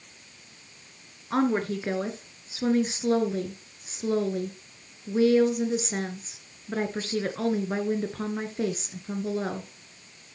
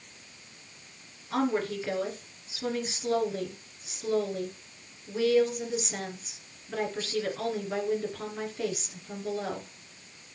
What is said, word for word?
Onward he goeth, swimming slowly, slowly, wheels and descends, but I perceive it only by wind upon my face and from below.